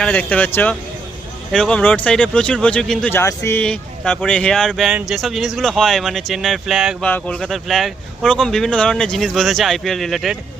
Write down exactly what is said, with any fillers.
এখানে দেখতে পাচ্ছ এরকম রোড সাইডে প্রচুর প্রচুর কিন্তু জার্সি, তারপরে হেয়ার ব্যান্ড, যেসব জিনিসগুলো হয় মানে চেন্নাইয়ের ফ্ল্যাগ বা কলকাতার ফ্ল্যাগ, ওরকম বিভিন্ন ধরনের জিনিস বসেছে আইপিএল রিলেটেড।